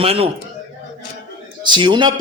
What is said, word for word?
Hermano, si una